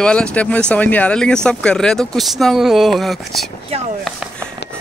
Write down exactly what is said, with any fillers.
वाला स्टेप मुझे समझ नहीं आ रहा, लेकिन सब कर रहे हैं तो कुछ ना हो होगा कुछ। क्या होगा?